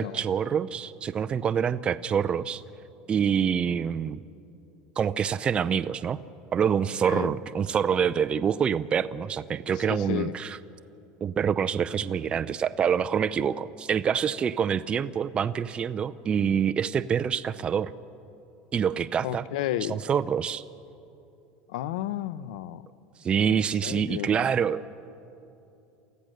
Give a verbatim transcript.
cachorros, se conocen cuando eran cachorros y mm, como que se hacen amigos, ¿no? Hablo de un zorro, un zorro de, de dibujo y un perro, ¿no? Se hacen- creo que era Sí, un, sí. un perro con las orejas muy grandes, a a lo mejor me equivoco. El caso es que con el tiempo van creciendo y este perro es cazador y lo que Ok. caza son zorros. Ah, Sí, sí, sí, y ok. claro,